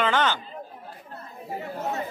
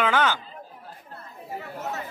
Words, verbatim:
ಅಣ್ಣ